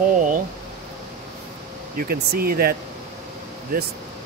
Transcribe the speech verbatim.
hole, you can see that this